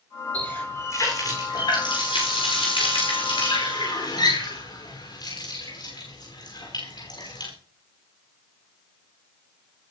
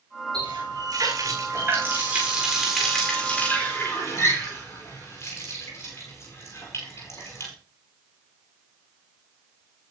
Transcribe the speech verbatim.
(no speech)